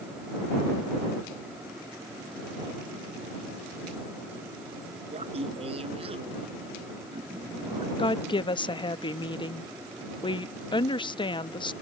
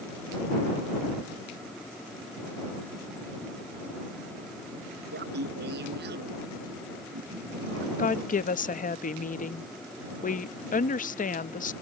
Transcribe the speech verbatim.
God give us a happy meeting. We understand the